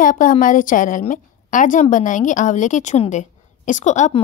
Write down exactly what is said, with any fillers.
आपका हमारे चैनल में। आज हम बनाएंगे आंवले के छुंदे। इसको आप